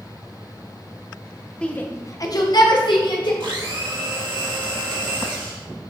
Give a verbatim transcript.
Leave it, and you'll never see me again.